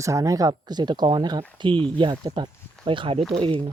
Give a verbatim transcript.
สารให้กับเกษตรกรนะครับที่อยากจะตัดไปขายด้วยตัวเอง